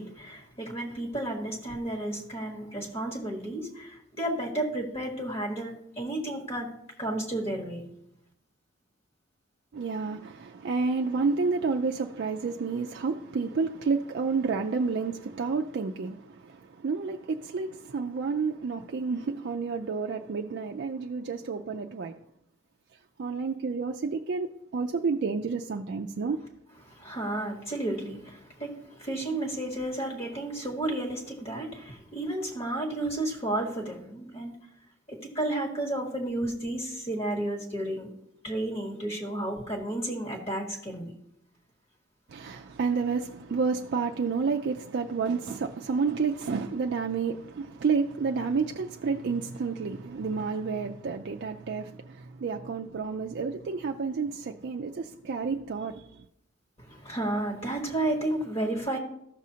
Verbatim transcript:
Like when people understand their risk and responsibilities, they are better prepared to handle anything that comes to their way. Yeah, and one thing that always surprises me is how people click on random links without thinking. No, like it's like someone knocking on your door at midnight and you just open it wide. Online curiosity can also be dangerous sometimes, no? Huh, absolutely. Like phishing messages are getting so realistic that even smart users fall for them. And ethical hackers often use these scenarios during training to show how convincing attacks can be. And the worst, worst part, you know, like it's that once so- someone clicks the damage, click the damage can spread instantly. The malware, the data theft, the account promise, everything happens in seconds. It's a scary thought. Huh, that's why I think verifying